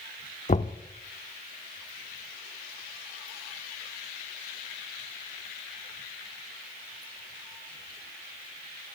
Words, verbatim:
(no speech)